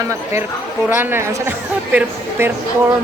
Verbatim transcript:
per purana, per perform